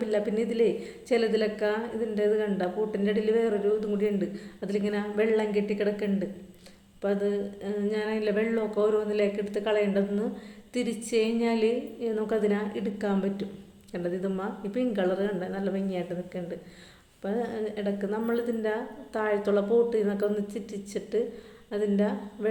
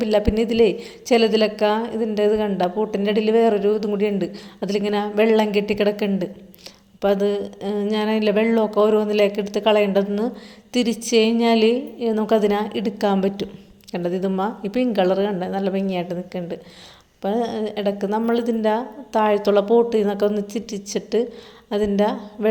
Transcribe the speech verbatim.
ഇല്ല. പിന്നെ ഇതിലേ ചിലതിലൊക്കെ ഇതിൻ്റെ ഇത് കണ്ട പൂട്ടിൻ്റെ അടിയിൽ വേറൊരു ഇതും കൂടി ഉണ്ട്, അതിലിങ്ങനെ വെള്ളം കെട്ടിക്കിടക്കുന്നുണ്ട്. അപ്പം അത് ഞാനതിലെ വെള്ളമൊക്കെ ഓരോന്നിലേക്ക് എടുത്ത് കളയേണ്ടതെന്ന് തിരിച്ച് കഴിഞ്ഞാൽ നമുക്കതിനെ എടുക്കാൻ പറ്റും. കണ്ടത് ഇതുമ്മ ഈ പിങ്ക് കളർ കണ്ട നല്ല ഭംഗിയായിട്ട് നിൽക്കുന്നുണ്ട്. അപ്പം ഇടയ്ക്ക് നമ്മളിതിൻ്റെ താഴത്തുള്ള പോട്ടിൽ നിന്നൊക്കെ ഒന്ന് ചിറ്റിച്ചിട്ട് അതിൻ്റെ